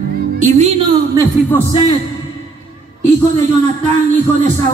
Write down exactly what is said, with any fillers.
Y vino Mefiboset, hijo de Jonatán, hijo de Saúl.